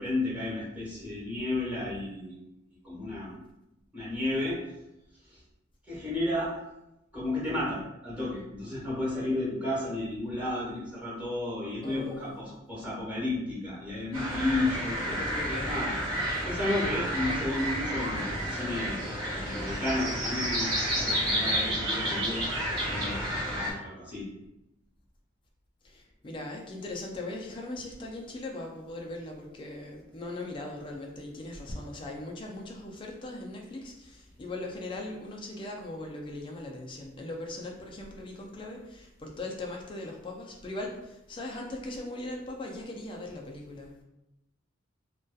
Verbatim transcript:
repente cae una especie de niebla y, y como una, una nieve que genera como que te mata al toque. Entonces no puedes salir de tu casa ni de ningún lado, tienes que cerrar todo y es medio posapocalíptica. Y hay es algo que no se ve mucho en series americanas así. Mira, eh, qué interesante. Voy a fijarme si está aquí en Chile para poder verla porque no, no he mirado realmente y tienes razón. O sea, hay muchas, muchas ofertas en Netflix y por lo general uno se queda como con lo que le llama la atención. En lo personal, por ejemplo, vi Conclave por todo el tema este de los papas, pero igual, ¿sabes? Antes que se muriera el papa ya quería ver la película.